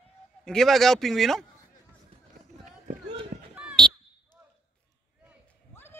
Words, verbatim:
Geh vagar o pinguino.